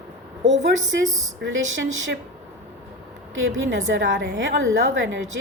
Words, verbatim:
overseas relationship के भी नज़र आ रहे हैं और लव एनर्जी